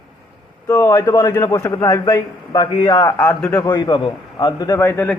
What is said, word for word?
তো হয়তো অনেকজনে প্রশ্ন করতেন হাবিব ভাই বাকি আর দুটো কই পাবো, আর দুটো পাইতে হলে